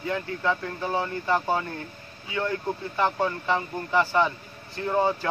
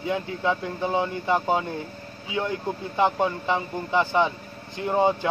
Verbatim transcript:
Yang di kaping telu nitakoni iya iku pitakon kang pungkasan sira